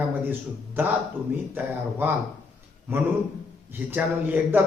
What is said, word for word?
मध्ये सुद्धा तुम्ही तयार व्हाल. म्हणून हे चॅनल एकदा